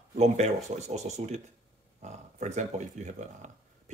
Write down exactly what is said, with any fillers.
lone barrel, so it's also suited. Uh, for example, if you have a